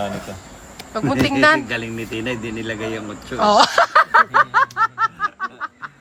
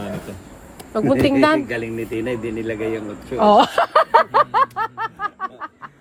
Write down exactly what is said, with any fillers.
Huwag mong tingnan. Galing ni Tina, hindi nilagay yung otso. Oh.